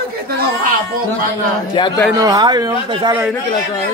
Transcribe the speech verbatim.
Ya está enojado y vamos a empezar a los inútiles todavía.